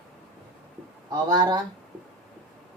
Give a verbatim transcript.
आवारा